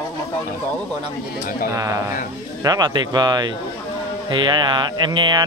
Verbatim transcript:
Một câu trong cổ của cô Năm. À, rất là tuyệt vời. Thì à, em nghe